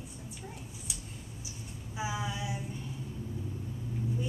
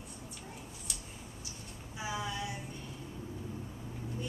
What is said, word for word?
That's great. Um, we